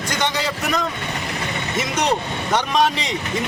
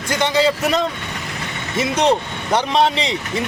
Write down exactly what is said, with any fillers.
ఖచ్చితంగా చెప్తున్నాం, హిందూ ధర్మాన్ని